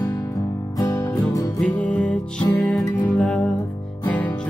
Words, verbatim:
You're rich in love and